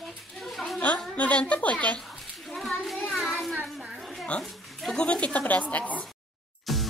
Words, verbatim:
Ja, men vänta pojkar. Ja, då går vi och tittar på det strax.